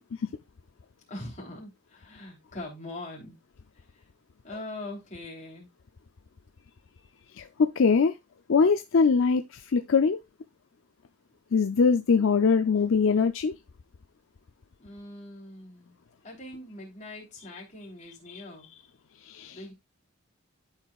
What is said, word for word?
Come on. Okay. Okay, why is the light flickering? Is this the horror movie energy? Mm, I think midnight snacking is near. The